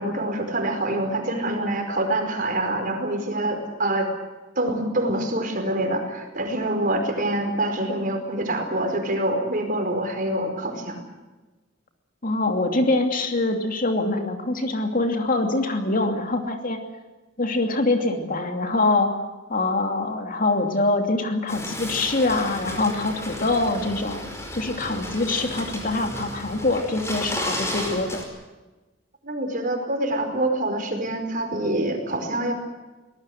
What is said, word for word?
跟我说特别好用，它经常用来烤蛋挞呀，然后一些呃冻冻的速食之类的。但是我这边暂时是没有空气炸锅，就只有微波炉还有烤箱。哦，我这边是，就是我买了空气炸锅之后经常用，然后发现就是特别简单，然后呃，然后我就经常烤鸡翅啊，然后烤土豆这种，就是烤鸡翅、烤土豆还有烤排骨这些是烤的最多的。那你觉得空气炸锅烤的时间它比烤箱要